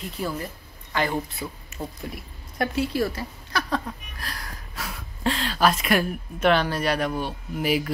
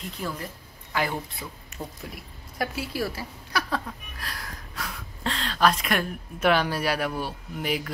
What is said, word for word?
ठीक ही होंगे, I hope so, hopefully सब ठीक ही होते हैं। आजकल थोड़ा मैं ज़्यादा वो मेघ